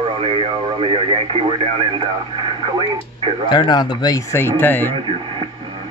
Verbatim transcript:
On the uh, Romeo Yankee, we're down in uh, Killeen. Turn on the V C T.